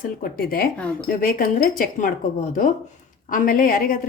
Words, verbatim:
ಕೊಟ್ಟಿದೆ, ನೀವು ಬೇಕಂದರೆ ಚೆಕ್ ಮಾಡ್ಕೋಬಹುದು. ಆಮೇಲೆ ಯಾರಿಗಾದ್ರೂ